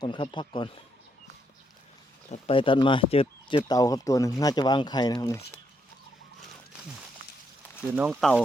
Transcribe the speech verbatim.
ก่อนครับพักก่อนตัดไปตัดมาเจอเจอเต่าครับตัวหนึ่งน่าจะวางไข่นะครับนี่เจอน้องเต่า